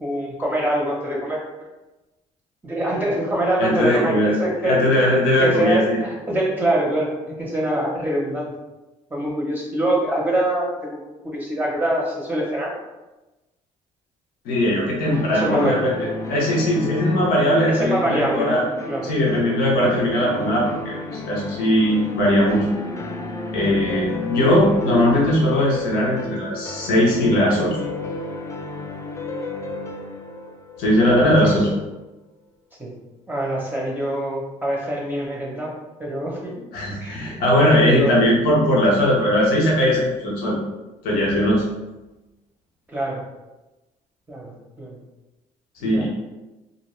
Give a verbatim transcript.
un comer algo antes de comer. De, antes de comer algo antes Antes de de comer, que, comer, que, antes de, de que la comida, sea, sí. de- claro, claro, es que suena redundante. Fue muy curioso. Y luego, ¿a qué hora, tengo curiosidad, a qué hora se suele cenar? Diría yo que Eso temprano, es más porque variable. depende. Eh, sí, sí, ese es más variable Ese es más dependiendo de a qué variable, ¿no? hora, Claro. sí, dependiendo de qué hora termina la jornada, porque pues, eso sí varía mucho. Eh, yo normalmente suelo cenar entre las seis y las ocho. Seis de la tarde a las ocho. Sí. A las seis yo a veces ni he merendado, pero, Ah, bueno, y pero también por, por las horas, pero a las seis acá ya se puso el sol. Entonces ya es de noche. claro, claro, claro. Sí, Ya.